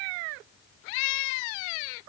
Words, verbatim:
(no speech)